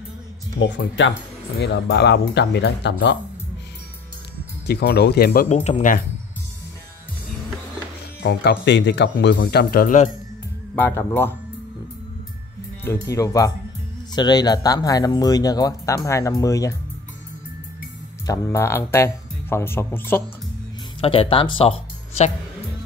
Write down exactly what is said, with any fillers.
một phần trăm, nghĩa là ba bốn trăm gì đấy, tầm đó. Chị không đủ thì em bớt bốn trăm ngàn. Còn cọc tiền thì cọc mười phần trăm trở lên, ba trăm loa, đường chi đồ vào. Series là tám hai năm mươi nha các bác, tám hai năm mươi nha. Chậm anten, phần sò công suất nó chạy tám sò sắc